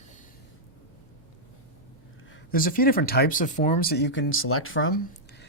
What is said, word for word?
There's a few different types of forms that you can select from.